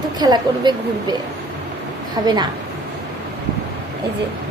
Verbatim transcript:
খেলা করবে, ঘুরবে, খাবে না। এই যে